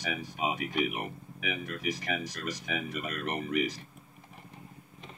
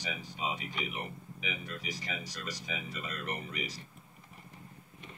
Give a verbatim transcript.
Tense body pillow. Ender is cancerous and of our own risk.